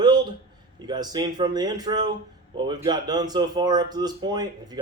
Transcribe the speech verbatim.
build. You guys seen from the intro what we've got done so far up to this point. If you